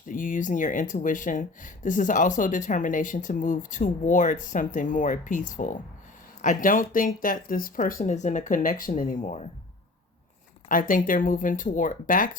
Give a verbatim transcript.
You're using your intuition. This is also determination to move towards something more peaceful. I don't think that this person is in a connection anymore. I think they're moving toward back